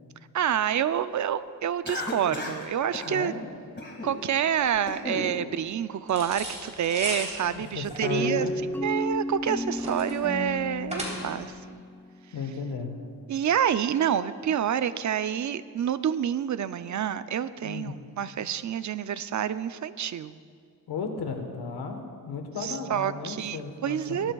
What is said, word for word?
Ah, eu, eu, eu discordo. Eu acho que qualquer é, brinco, colar que tu der, sabe? Bijuteria, assim, é, qualquer acessório é, é fácil. Tô entendendo. E aí, não, o pior é que aí, no domingo de manhã, eu tenho Hum. uma festinha de aniversário infantil. Outra? Tá. Muito Só badalado, bem que, cedo pra pois é, começar.